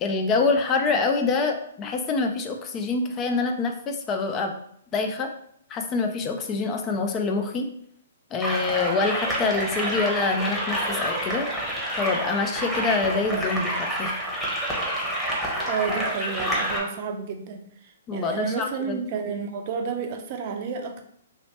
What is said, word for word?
الجو الحر قوي ده بحس ان مفيش اكسجين كفايه ان انا اتنفس، فببقى دايخه، حاسه ان مفيش اكسجين اصلا واصل لمخي، أه ولا حتى لصدري، ولا ان انا اتنفس او كده. فببقى ماشيه كده زي الزومبي حرفيا. اه دي حقيقة، لا هو صعب جدا. يعني انا مبقدرش اعمل مثلا كان الموضوع ده بيأثر عليا